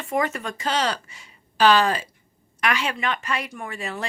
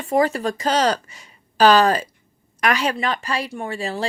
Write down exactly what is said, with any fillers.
fourth of a cup, uh, I have not paid more than eleven